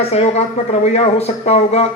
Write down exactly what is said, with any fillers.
सहयोगात्मक रवैया हो सकता होगा।